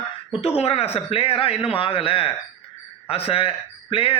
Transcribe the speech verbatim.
Muthukumaran as a பிளேயராக இன்னும் ஆகலை. As a player